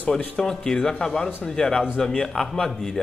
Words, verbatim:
Os fores estão aqui, eles acabaram sendo gerados na minha armadilha.